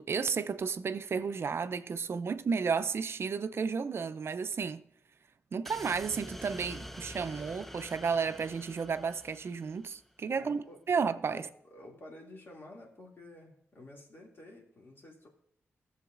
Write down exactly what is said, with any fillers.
Eu sei que eu tô super enferrujada e que eu sou muito melhor assistindo do que jogando, mas assim, nunca mais, assim, tu também chamou, poxa, a galera pra gente jogar basquete juntos. O que que Não, pô, aconteceu, rapaz? eu parei de chamar, né? Porque eu me acidentei. Não sei se tu.